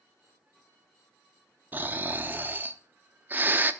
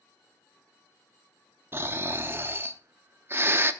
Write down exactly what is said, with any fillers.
(no speech)